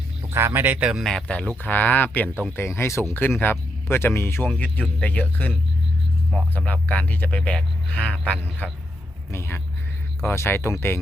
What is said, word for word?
ลูกค้าไม่ได้เติมแหนบแต่ลูกค้าเปลี่ยนตรงเตงให้สูงขึ้นครับเพื่อจะมีช่วงยืดหยุ่นได้เยอะขึ้นเหมาะสำหรับการที่จะไปแบกห้าตันครับนี่ฮะก็ใช้ตรงเตง